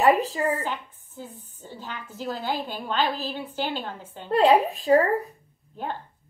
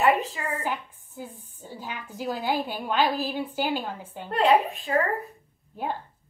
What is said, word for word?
Are you sure? Sex doesn't have to do with anything. Why are we even standing on this thing? Wait, are you sure? Yeah.